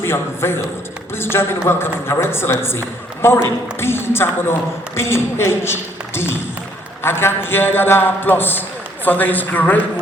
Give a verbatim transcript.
be unveiled. Please join me in welcoming Her Excellency Maureen P. Tamuno, P H D. I can hear that applause for this great